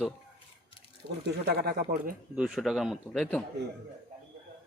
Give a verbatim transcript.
তো দুশো টাকা টাকা পড়বে, দুশো টাকার মতো, তাই তো?